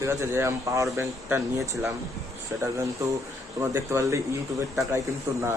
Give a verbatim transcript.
ঠিক আছে, যে আমি পাওয়ার ব্যাংকটা নিয়েছিলাম সেটা কিন্তু তোমরা দেখতে পারলে ইউটিউবের টাকায় কিন্তু না,